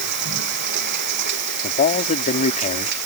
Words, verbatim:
The balls had been repaired.